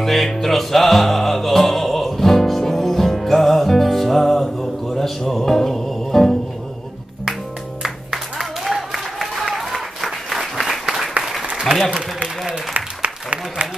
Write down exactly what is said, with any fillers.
destrozado su cansado corazón. María José Peña, hermosa noche.